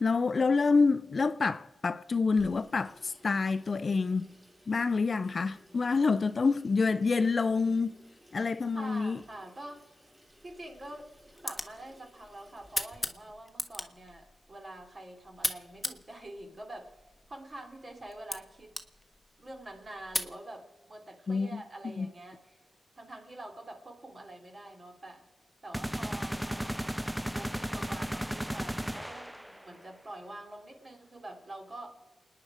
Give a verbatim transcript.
แล้วแล้วเริ่มเริ่มปรับปรับจูนหรือว่าปรับสไตล์ตัวเองบ้างหรือยังคะว่าเราจะต้องเย็นเย็นลงอะไรประมาณค่ะนี้ค่ะก็ที่จริงก็ปรับมาได้สักพักแล้วค่ะเพราะว่าอย่างว่าว่าเมื่อก่อนเนี่ยเวลาใครทำอะไรไม่ถูกใจหญิงก็แบบค่อนข้างที่จะใช้เวลาคิดเรื่องนั้นนานหรือว่าแบบมัวแต่เคอืรียดอะไรอย่างเงี้มยทั้งๆทที่เราก็แบบควบคุมอะไรไม่ได้เนาะแต่แต่ว่าพอโตขึ้นประมาณเนาะที่จะต้องเหมือนจะปล่อยวางลงนิดนึงคือแบบเราก็